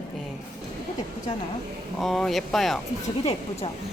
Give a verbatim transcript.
네. 이것도 예쁘잖아. 어, 예뻐요. 저기도 예쁘죠?